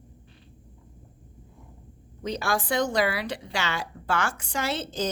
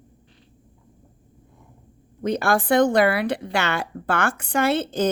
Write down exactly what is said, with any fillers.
We also learned that bauxite is